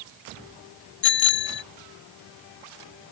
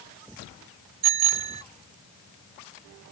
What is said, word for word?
(no speech)